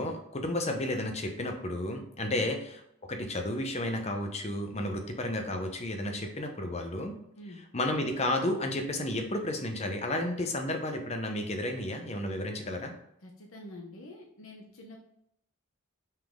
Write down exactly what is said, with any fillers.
కుటుంబ సభ్యులు ఏదైనా చెప్పినప్పుడు అంటే ఒకటి చదువు విషయమైనా కావచ్చు, మన వృత్తిపరంగా కావచ్చు, ఏదైనా చెప్పినప్పుడు వాళ్ళు, హ్మ్. మనం ఇది కాదు అని చెప్పేసని ఎప్పుడు ప్రశ్నించాలి? అలాంటి సందర్భాలు ఎప్పుడన్నా మీకు ఎదురైనయా? ఏమన్నా వివరించగలరా? ఖచ్చితంగా అండి. నేను చిన్న